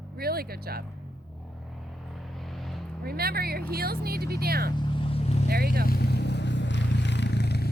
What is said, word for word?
Really good job. Remember, your heels need to be down. There you go.